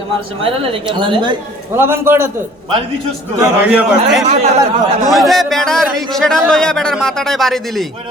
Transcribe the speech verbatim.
মানুষে মাইরা লে রেখে আলান ভাই গোলাবান কয়টা তো বাড়ি দিছস তো দুই যে বেড়ার রিকশাটা লইয়া বেড়ার মাথাটায় বাড়ি দিলি।